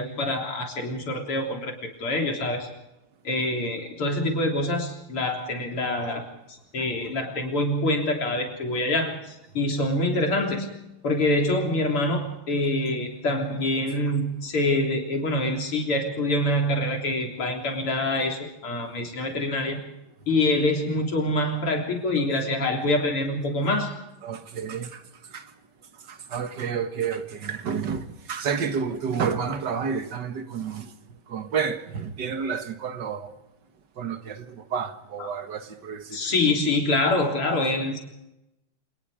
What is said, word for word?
para hacer un sorteo con respecto a ello, ¿sabes? Eh, todo ese tipo de cosas las, la, eh, las tengo en cuenta cada vez que voy allá y son muy interesantes porque de hecho mi hermano eh, también se, eh, bueno, él sí ya estudia una carrera que va encaminada a eso, a medicina veterinaria, y él es mucho más práctico y gracias a él voy aprendiendo un poco más. Ok, ok, ok, ok. O sea que tu, tu hermano trabaja directamente con, con, bueno, tiene relación con lo, con lo que hace tu papá o algo así por decirlo. Sí, sí, claro, claro. Él